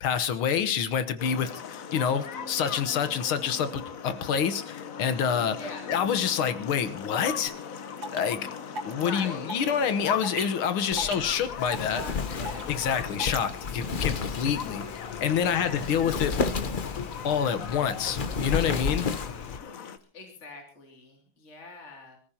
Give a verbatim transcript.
pass away. She's went to be with, you know, such and such and such a, a place. And uh, I was just like, wait, what? Like, what do you, you know what I mean? I was, it, I was just so shook by that. Exactly, shocked, completely. And then I had to deal with it all at once. You know what I mean?